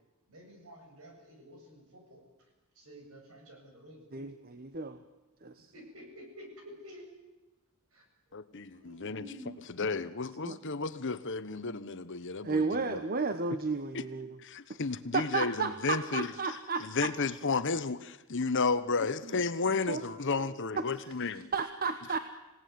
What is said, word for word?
Maybe Martin grabbed the Eddie Wilson football, save the franchise of the Rangers. See, there you go. That's vintage today. What's what's good? What's good, Fabian? Been a minute, but yeah, that boy. Hey, where where's O G when you need him? D J's in vintage, vintage form. His, you know, bro, his team win is the zone three. What you mean?